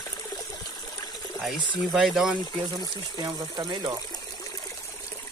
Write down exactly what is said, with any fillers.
Aí sim vai dar uma limpeza no sistema, vai ficar melhor.